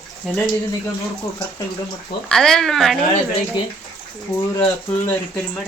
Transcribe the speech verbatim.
ಅದನ್ನು ಮಾಡಿ ಬೆಳಿಗ್ಗೆ ಪೂರ ಫುಲ್ ರಿಪೇರಿ ಮಾಡಿ